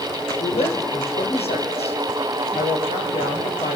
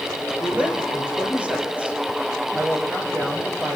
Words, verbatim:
Due, quinto di sette. La volta abbiamo